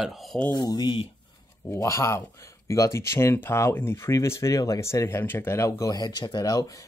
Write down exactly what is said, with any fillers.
Holy wow. We got the Chien-Pao in the previous video. Like I said, if you haven't checked that out, go ahead, check that out.